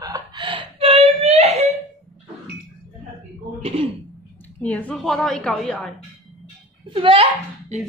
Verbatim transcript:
你也是画到一高一矮，是呗？